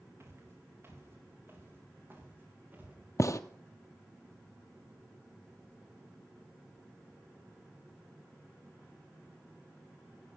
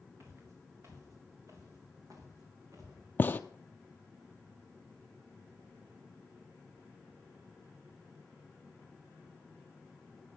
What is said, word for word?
(no speech)